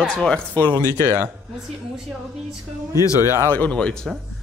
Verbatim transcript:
Dat is wel echt het voordeel van de IKEA. Moet hier, moet hier ook niet iets komen? Hier zo, ja, eigenlijk ook nog wel iets, hè?